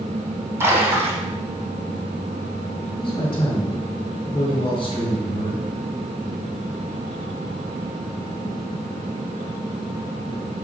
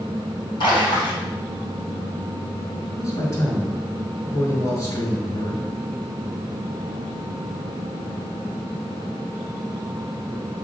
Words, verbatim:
What's my time? I'm going to Wall Street in New York.